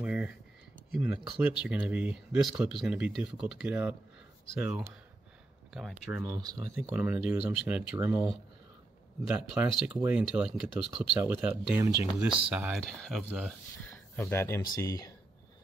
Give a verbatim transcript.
where even the clips are going to be, this clip is going to be difficult to get out. So I got my Dremel, so I think what I'm going to do is I'm just going to Dremel that plastic away until I can get those clips out without damaging this side of the of that M C